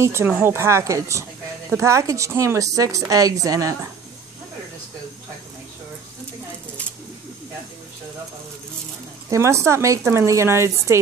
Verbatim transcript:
each in the whole package. The package came with six eggs in it. I better just go check and make sure. It's a good thing I did. Kathy would have showed up, I would have been in my neck. They must not make them in the United States.